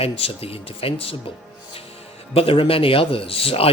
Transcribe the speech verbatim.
of the indefensible. But there are many others. I